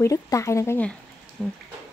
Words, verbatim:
bị đứt tay nè cả nhà.